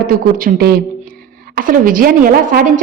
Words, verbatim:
కూర్చుంటే అసలు విజయాన్ని ఎలా సాధించాలి